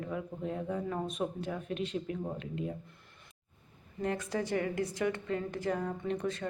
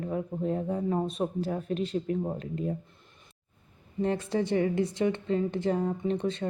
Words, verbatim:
Work ਹੋਇਆਗਾ ਨੌ ਸੌ ਪੰਜਾਹ free shipping all India. Next ਹੈ ਡਿਜੀਟਲ ਪ੍ਰਿੰਟ ਜਾਂ ਆਪਣੇ ਕੋਲ